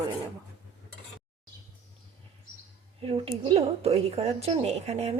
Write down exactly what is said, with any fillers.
করে নেব। রুটিগুলো তৈরি করার জন্য এখানে আমি